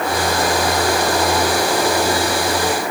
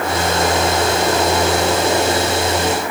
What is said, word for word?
(no speech)